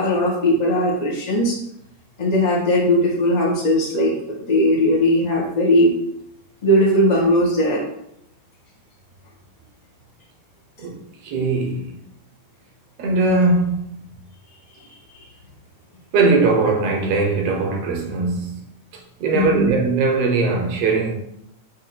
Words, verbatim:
A lot of people are Christians and they have their beautiful houses, like they really have very beautiful bungalows there. Okay. And uh, when you talk about nightlife, you talk about Christmas. We never, we are never really uh, sharing